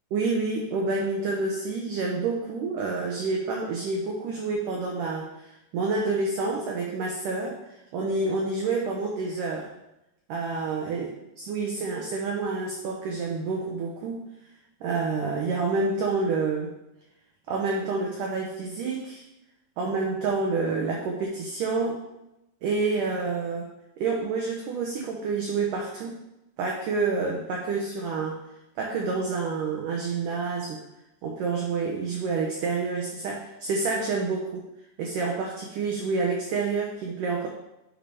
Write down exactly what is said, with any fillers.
Oui, oui, au badminton aussi, j'aime beaucoup, heu, j'y ai pas j'y ai beaucoup joué pendant ma mon adolescence avec ma sœur. On y on y jouait pendant des heures. Heu et oui, c'est un c'est vraiment un sport que j'aime beaucoup, beaucoup. Heu, il y a en même temps le en même temps le travail physique, en même temps le la compétition et heu et on moi je trouve aussi qu'on peut y jouer partout, pas que, heu, pas que sur un pas que dans un un gymnase, on peut en jouer y jouer à l'extérieur et c'est ça c'est ça que j'aime beaucoup et c'est en particulier jouer à l'extérieur qui me plaît encore